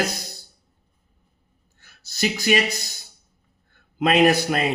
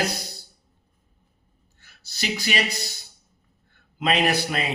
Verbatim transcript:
six x minus nine.